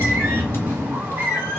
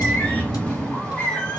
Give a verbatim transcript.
(no speech)